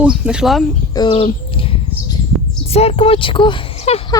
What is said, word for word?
Знайшла е, церквочку.